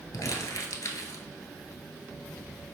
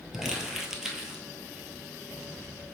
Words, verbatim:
(no speech)